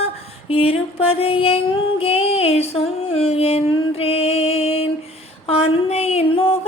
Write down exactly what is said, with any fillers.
இருப்பது எங்கே சொல் என்றேன். அன்னையின் முக